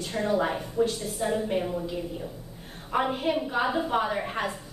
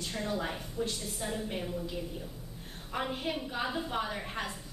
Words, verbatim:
eternal life, which the Son of Man will give you. On him, God the Father has